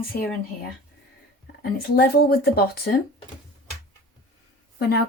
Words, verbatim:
here and here, and it's level with the bottom. We're now